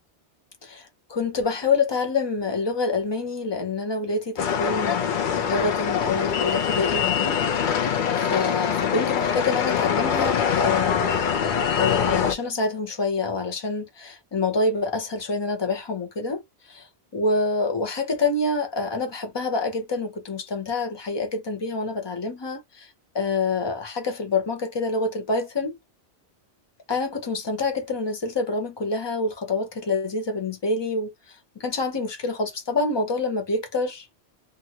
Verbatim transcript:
كنت باحاول أتعلّم اللغة الألماني، لإن أنا ولادي تقريبًا لغتهم الأم اللغة الألمانية، ف فكنت محتاجة إن أنا أتعلّمها آآ آآ يعني عشان أساعدهم شوية أو علشان الموضوع يبقى أسهل شوية إن أنا أتابعهم وكده. و وحاجة تانية أ أنا باحبها بقى جدًا وكنت مستمتعة الحقيقة جدًا بيها وأنا باتعلّمها، آآ حاجة في البرمجة كده لغة الPython. أنا كنت مستمتعة جدًا ونزّلت البرامج كلّها والخطوات كانت لذيذة بالنسبة لي و ما كانش عندي مشكلة خالص، بس طبعًا الموضوع لمّا بيكتر